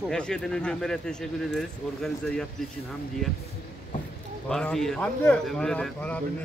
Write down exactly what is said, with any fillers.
Her şeyden önce Ömer'e teşekkür ederiz. Organize yaptığı için Hamdi'ye, Bahriye, Emre'de.